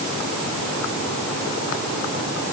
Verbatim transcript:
(no speech)